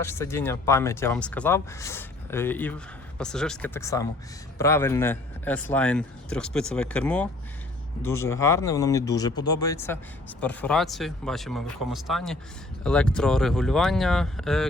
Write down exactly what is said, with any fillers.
Сидіння, пам'ять я вам сказав, і пасажирське так само. Правильне S-Line трьохспицеве кермо, дуже гарне, воно мені дуже подобається. З перфорацією, бачимо в якому стані. Електрорегулювання